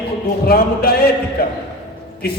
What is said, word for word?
do ramo da ética, que